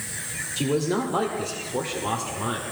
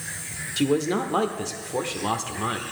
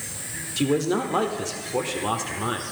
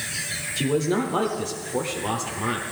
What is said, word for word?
She was not like this before she lost her mind.